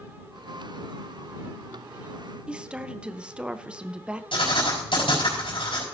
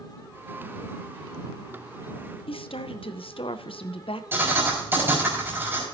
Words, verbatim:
He started to the store for some tobacco.